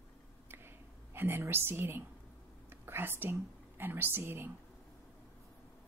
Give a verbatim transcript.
and then receding, cresting and receding.